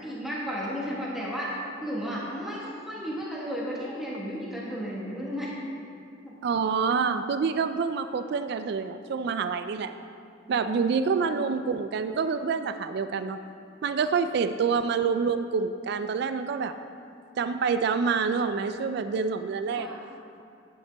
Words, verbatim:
อีกมากกว่าที่ต้องใช้ความแต่ว่าหนูอ่ะไม่ค่อยมีเพื่อนกระเทยเพราะที่โรงเรียนหนูไม่มีกระเทยหนูไม่รู้ทำไมอ๋อคือพี่ก็เพิ่งมาคบเพื่อนกระเทยอ่ะช่วงมหาลัยนี่แหละแบบอยู่ดีก็มารวมกลุ่มกันก็คือเพื่อนสาขาเดียวกันเนาะมันก็ค่อยเฟดตัวมารวมรวมกลุ่มกันตอนแรกมันก็แบบจำไปจำมาเนกอะไหมช่วงแบบเดือนสองเดือนแรก